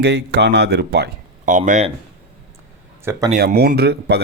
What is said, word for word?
காணாதிருப்பாய். ஆமென். செப்பனியா மூன்று பதினெட்டு.